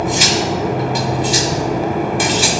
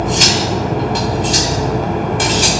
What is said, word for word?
(no speech)